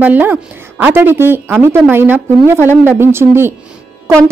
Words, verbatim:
వల్ల అతడికి అమితమైన పుణ్యఫలం లభించింది. కొంత